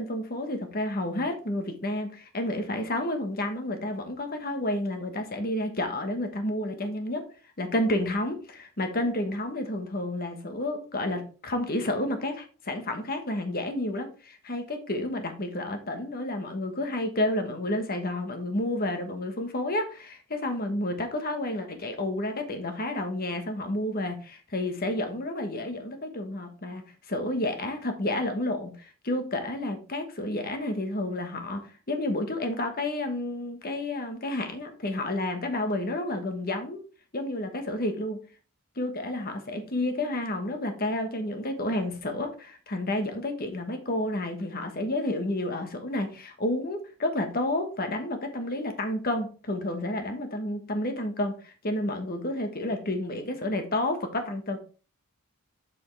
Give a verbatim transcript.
phân phối thì thật ra hầu hết người Việt Nam, em nghĩ phải sáu mươi phần trăm người ta vẫn có cái thói quen là người ta sẽ đi ra chợ để người ta mua là cho nhanh nhất, là kênh truyền thống. Mà kênh truyền thống thì thường thường là sữa, gọi là không chỉ sữa mà các sản phẩm khác là hàng giả nhiều lắm. Hay cái kiểu mà đặc biệt là ở tỉnh nữa là mọi người cứ hay kêu là mọi người lên Sài Gòn, mọi người mua về rồi mọi người phân phối á. Cái xong mà người ta có thói quen là phải chạy ù ra cái tiệm tạp hóa đầu nhà xong họ mua về, thì sẽ dẫn rất là dễ dẫn tới cái trường hợp mà sữa giả, thật giả lẫn lộn. Chưa kể là các sữa giả này thì thường là họ, giống như bữa trước em có cái cái cái hãng á, thì họ làm cái bao bì nó rất là gần giống giống như là cái sữa thiệt luôn. Chưa kể là họ sẽ chia cái hoa hồng rất là cao cho những cái cửa hàng sữa. Thành ra dẫn tới chuyện là mấy cô này thì họ sẽ giới thiệu nhiều ở sữa này uống rất là tốt và đánh vào cái tâm lý là tăng cân. Thường thường sẽ là đánh vào tâm, tâm lý tăng cân. Cho nên mọi người cứ theo kiểu là truyền miệng cái sữa này tốt và có tăng cân.